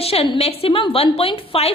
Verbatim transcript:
maximum one point five